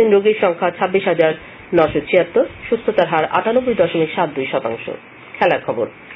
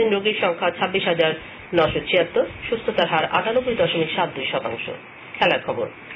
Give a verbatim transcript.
রোগীর সংখ্যা ছাব্বিশ হাজার নশো ছিয়াত্তর, সুস্থতার হার আটানব্বই দশমিক সাত দুই শতাংশ। খেলার খবর।